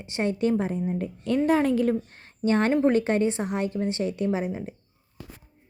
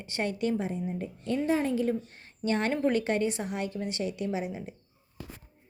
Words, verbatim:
ശൈത്യം പറയുന്നുണ്ട്. എന്താണെങ്കിലും ഞാനും പുള്ളിക്കാരിയെ സഹായിക്കുമെന്ന് ശൈത്യം പറയുന്നുണ്ട്.